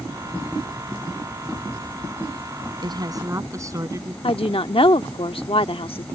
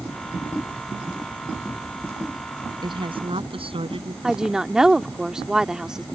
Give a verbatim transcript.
It has not the sordid I do not know, of course, why the house is